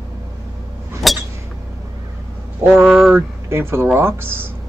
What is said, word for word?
Or aim for the rocks.